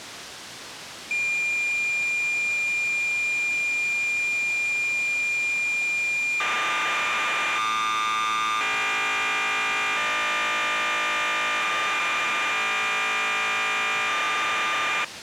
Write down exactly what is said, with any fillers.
(no speech)